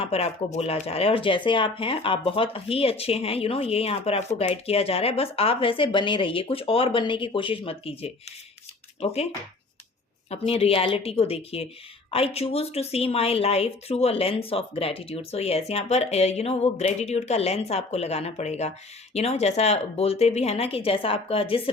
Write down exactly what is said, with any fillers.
यहाँ पर आपको बोला जा रहा है। और जैसे आप हैं आप बहुत ही अच्छे हैं, यू नो, ये यहाँ पर आपको गाइड किया जा रहा है। बस आप वैसे बने रहिए, कुछ और बनने की कोशिश मत कीजिए। ओके, अपनी रियलिटी को देखिए। I choose to C my life through a lens of gratitude. So yes, यहाँ पर यू नो वो ग्रेटिट्यूड का लेंस आपको लगाना पड़ेगा। यू you नो know, जैसा बोलते भी है ना कि जैसा आपका जिस